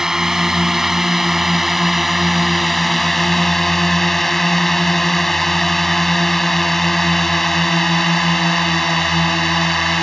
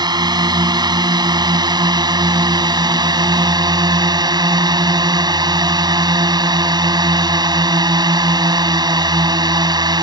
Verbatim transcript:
(no speech)